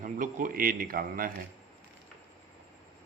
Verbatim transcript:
हम लोग को ए निकालना है।